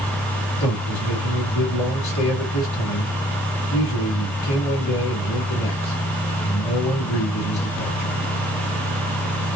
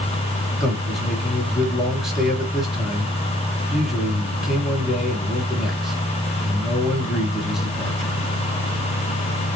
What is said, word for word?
Thump was making a good long stay of it this time. Usually he came one day and went the next, and no one grieved at his departure.